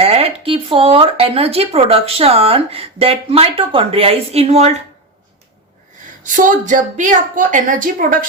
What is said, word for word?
that ki for energy production that mitochondria is involved. So जब भी आपको energy production